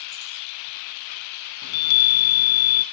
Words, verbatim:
(no speech)